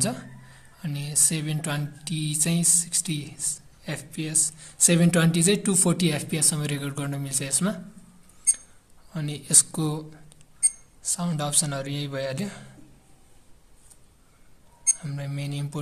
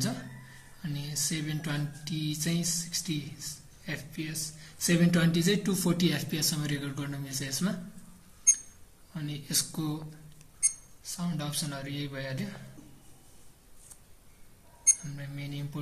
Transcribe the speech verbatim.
हुन्छ अनि seven twenty चाहिँ sixty F P S seven twenty चाहिँ two forty F P S सम्म रेकर्ड गर्न मिल्छ यसमा अनि यसको साउन्ड अप्सनहरु यही भइहाल्यो हाम्रो मेन इम्पोर्ट